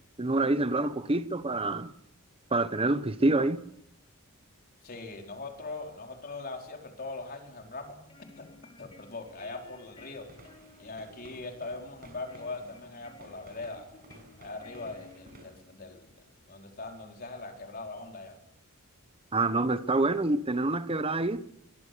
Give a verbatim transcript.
Es mejor ahí sembrar un poquito para, para tener un pistillo ahí. Sí, nosotros, nosotros siempre todos los años sembramos, perdón, allá por el río. Y aquí esta vez vamos a sembrar igual también allá por la vereda, allá arriba de, de, de, de, donde, está, donde se hace la quebrada honda allá. Ah, no, está bueno. Y tener una quebrada ahí